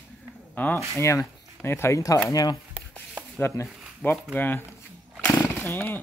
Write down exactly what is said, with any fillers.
Đó anh em này, đây thấy thợ anh em không, giật này, bóp ra. Đấy.